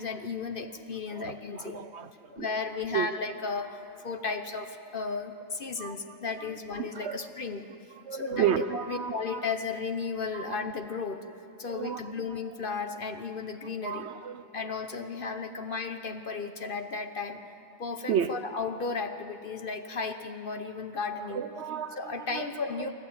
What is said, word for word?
and even the experience I can say, where we have like uh, four types of uh, seasons. That is, one is like a spring, so that is what we call it as a renewal and the growth, so with the blooming flowers and even the greenery. And also we have like a mild temperature at that time, perfect for Yes. outdoor activities like hiking or even gardening. So a time for new